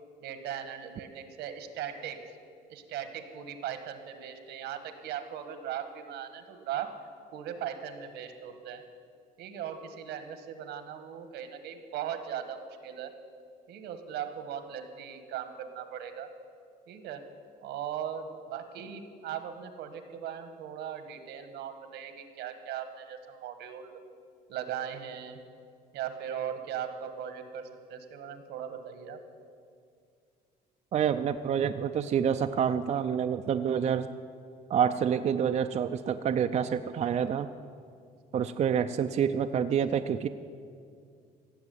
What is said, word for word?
Data analytics है, statics, static पूरी Python पे बेस्ड है। यहाँ तक कि आपको अगर ग्राफ भी बनाना है तो ग्राफ पूरे पाइथन में बेस्ड होता है, ठीक है। और किसी लैंग्वेज से बनाना वो कहीं ना कहीं बहुत ज़्यादा मुश्किल है, ठीक है। उसके लिए आपको बहुत लेंथी काम करना पड़ेगा, ठीक है। और बाकी आप अपने प्रोजेक्ट के बारे में थोड़ा डिटेल में और बताइए कि क्या क्या आपने जैसे मॉड्यूल लगाए हैं या फिर और क्या आपका प्रोजेक्ट कर सकते हैं, इसके बारे में थोड़ा बताइए आप। भाई अपने प्रोजेक्ट में तो सीधा सा काम था, हमने मतलब दो हज़ार आठ से लेकर दो हज़ार चौबीस तक का डेटा सेट उठाया था और उसको एक एक्सेल सीट में कर दिया था, क्योंकि